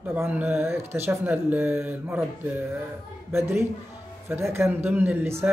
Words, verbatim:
طبعا اكتشفنا المرض بدري، فده كان ضمن اللي ساعد